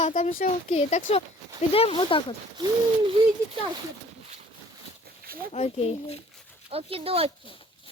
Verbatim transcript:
А там ще окей. Так що підемо отак от. Окей. Окей-доки.